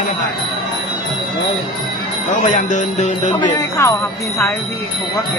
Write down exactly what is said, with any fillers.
แล้วก็พยายามเดินเดินเดินเบียดไม่ได้เข้าครับพี่ชายพี่ผมก็เก็บ